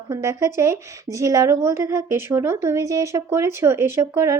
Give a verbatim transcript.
তখন দেখা যায় ঝিল আরও বলতে থাকে, শোনো তুমি যে এসব করেছো, এসব করার